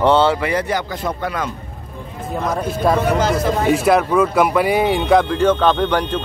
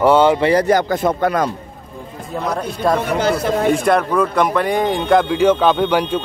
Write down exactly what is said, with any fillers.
और भैया जी आपका शॉप का नाम? जी हमारा star fruit. Star fruit company, इनका वीडियो काफ़ी बन चुका